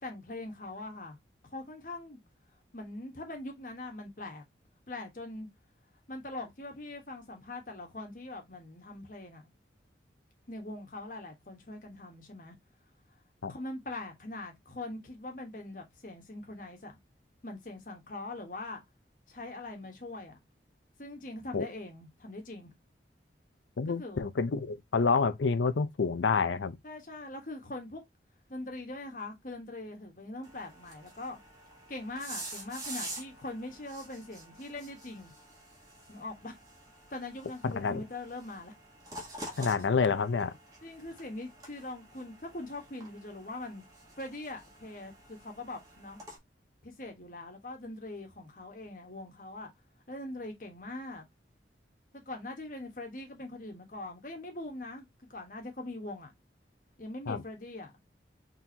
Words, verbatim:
แต่งเพลงเขาอะค่ะเขาค่อนข้างเหมือนถ้าเป็นยุคนั้นอะมันแปลกแปลกจนมันตลกที่ว่าพี่ฟังสัมภาษณ์แต่ละคนที่แบบเหมือนทำเพลงอะในวงเขาหลายๆคนช่วยกันทำใช่ไหมเขามันแปลกขนาดคนคิดว่ามันเป็นแบบเสียงซิงโครไนซ์อะเหมือนเสียงสังเคราะห์หรือว่าใช้อะไรมาช่วยอะซึ่งจริงเขาทำได้เองทำได้จริงก็คือเป็นเขาร้องแบบเพลงโน้ตต้องสูงได้ครับใช่ใช่แล้วคือคนพวกดนตรีด้วยนะคะคือดนตรีถือเป็นเรื่องแปลกใหม่แล้วก็เก่งมากอะเก่งมากขนาดที่คนไม่เชื่อว่าเป็นเสียงที่เล่นได้จริงออกมาตอนนั้นยุคนั้นคอมพิวเตอร์เริ่มมาแล้วขนาดนั้นเลยเหรอครับเนี่ยจริงคือเสียงนี้คือลองคุณถ้าคุณชอบควีนคุณจะรู้ว่ามันเฟรดดี้อะเพย์คือเขาก็บอกเนาะพิเศษอยู่แล้วแล้วก็ดนตรีของเขาเองอะวงเขาอะเล่นดนตรีเก่งมากคือก่อนหน้าที่เป็นเฟรดดี้ก็เป็นคนอื่นมาก่อนก็ยังไม่บูมนะคือก่อนหน้าที่เขามีวงอะยังไม่มีเฟรดดี้อะ